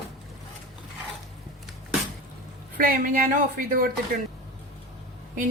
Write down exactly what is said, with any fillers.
Flame ഞാൻ of ചെയ്ത് കൊടുത്തിട്ടുണ്ട്.